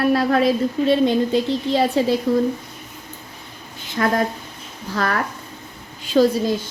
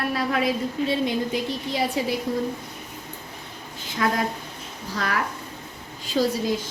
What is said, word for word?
রান্নাঘরে দুপুরের মেনুতে কি কি আছে দেখুন। সাদা ভাত, সজনে